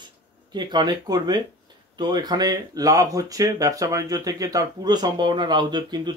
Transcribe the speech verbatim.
কে connect করবে। তো এখানে লাভ হচ্ছে ব্যবসা বাণিজ্য থেকে, তার পুরো সম্ভাবনা রাহুদেব কিন্তু